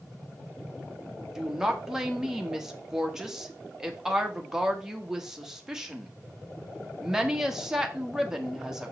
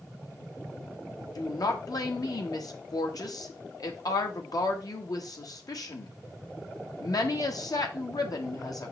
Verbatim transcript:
Do not blame me, Miss Gorgeous, if I regard you with suspicion. Many a satin ribbon has a